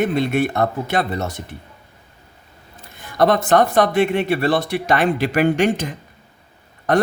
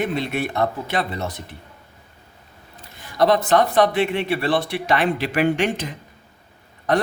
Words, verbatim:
मिल गई आपको क्या, वेलोसिटी। अब आप साफ साफ देख रहे हैं कि वेलोसिटी टाइम डिपेंडेंट है।